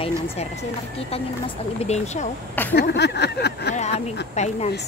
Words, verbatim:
Finance, sir. Kasi nakikita nyo naman ang ebidensya, oh. No? Ang aming finance.